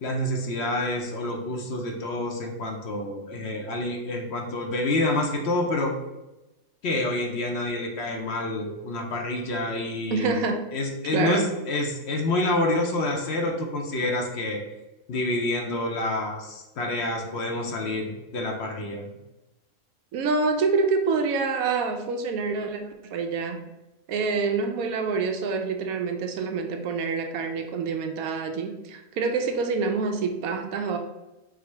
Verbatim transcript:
las necesidades o los gustos de todos en cuanto, eh, ali- en cuanto a bebida más que todo, pero que hoy en día a nadie le cae mal una parrilla y es, es- no Claro. es, es, es muy laborioso de hacer o tú consideras que dividiendo las tareas podemos salir de la parrilla. No, yo creo que podría funcionar lo de la parrilla. Eh, no es muy laborioso, es literalmente solamente poner la carne condimentada allí. Creo que si cocinamos así pastas o